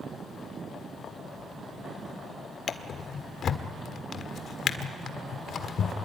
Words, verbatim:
(no speech)